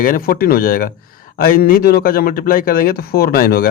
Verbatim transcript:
यानी फोर्टीन हो जाएगा। इन दोनों का जब मल्टीप्लाई करेंगे तो फोर नाइन होगा।